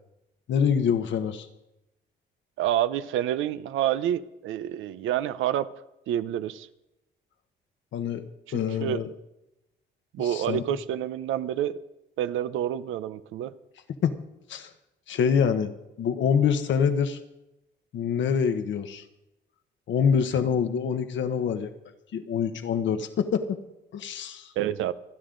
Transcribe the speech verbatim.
Nereye gidiyor bu Fener? Abi Fener'in hali e, yani harap diyebiliriz. Hani Çünkü eee, bu Ali sen Koç döneminden beri belleri doğrulmuyor adamın kılı. şey yani bu on bir senedir nereye gidiyor? on bir sene oldu, on iki sene olacak belki, on üç, on dört. Evet abi.